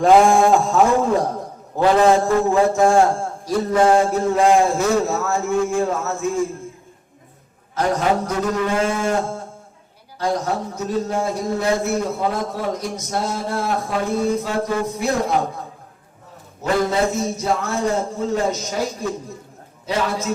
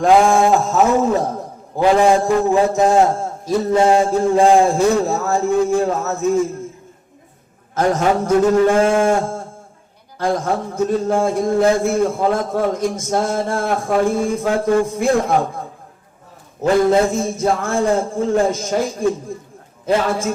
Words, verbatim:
La haula wa la quwwata illa billahil aliyyil azim. Alhamdulillah, alhamdulillahilladzi khalaqal insana khalifatu fil ardh walladzi ja'ala kulla syai'in